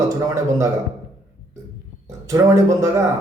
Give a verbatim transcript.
ಚುನಾವಣೆ ಬಂದಾಗ ಚುನಾವಣೆ ಬಂದಾಗ